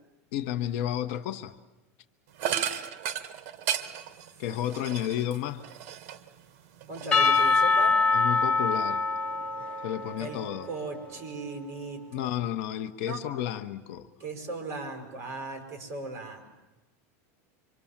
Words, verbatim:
Y también lleva otra cosa, que es otro añadido más. Cónchale, que yo sepa. Es muy popular. Se le pone a El todo. cochinito. No, no, no, el queso No, blanco. queso blanco. Ah, el queso blanco.